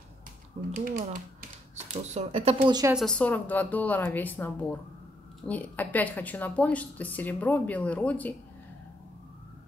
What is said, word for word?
долларов. сто сорок. Это получается сорок два доллара весь набор. И опять хочу напомнить, что это серебро, белый родий.